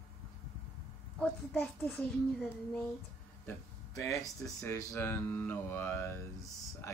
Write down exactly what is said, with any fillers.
What's the best decision you've ever made? The best decision was...